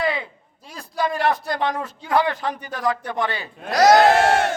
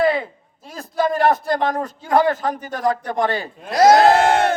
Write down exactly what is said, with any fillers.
ইসলামী রাষ্ট্রে মানুষ কিভাবে শান্তিতে থাকতে পারে।